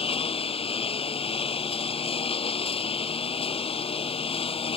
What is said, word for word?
(no speech)